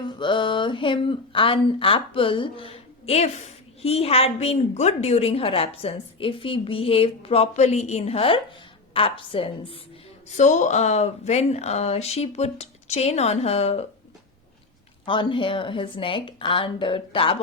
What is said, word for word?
uh, him an apple if he had been good during her absence, if he behaved properly in her absence. So uh, when uh, she put chain on her on her, his neck and uh, tab